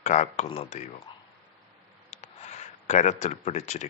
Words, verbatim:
കാക്കുന്ന ദൈവം, കരത്തിൽ പിടിച്ചിരിക്കുന്ന